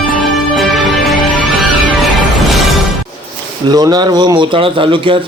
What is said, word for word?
लोणार व मोताळा तालुक्यात